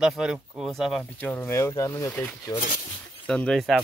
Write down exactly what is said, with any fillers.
Dá para o Safar pichoro meu, já não eu tenho pichoro. São dois